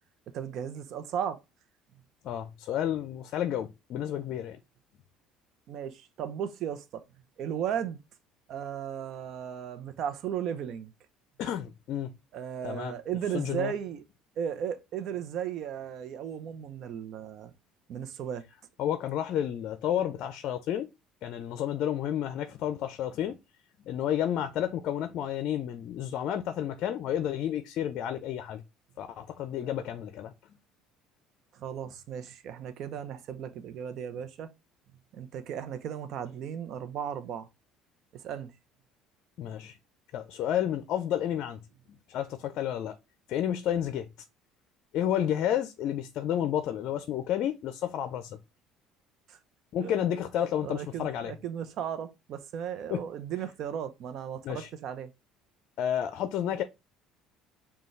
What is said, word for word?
انت بتجهز لي سؤال صعب. اه، سؤال مستحيل اجاوب بنسبه كبيره يعني. ماشي، طب بص يا اسطى. الواد آه بتاع سولو ليفلينج. امم تمام. آه قدر السوجينو. ازاي آه آه، قدر ازاي آه يقوم امه من ال من السبات. هو كان راح للتاور بتاع الشياطين، كان النظام اداله مهمه هناك في التاور بتاع الشياطين، ان هو يجمع ثلاث مكونات معينين من الزعماء بتاعت المكان، وهيقدر يجيب اكسير بيعالج اي حاجه. فاعتقد دي اجابه كامله كمان. خلاص ماشي، احنا كده هنحسب لك الإجابة دي يا باشا. انت ك... احنا كده متعادلين أربعة أربعة. اسألني. ماشي. يلا، سؤال من افضل انمي عندي، مش عارف اتفرجت عليه ولا لا، في انمي شتاينز جيت. ايه هو الجهاز اللي بيستخدمه البطل اللي هو اسمه اوكابي للسفر عبر الزمن؟ ممكن اديك اختيارات لو انت مش أكيد متفرج عليه. أكيد مش هعرف، بس ما... اديني اختيارات، ما أنا ما اتفرجتش ماشي. عليه. أه حط في دماغك.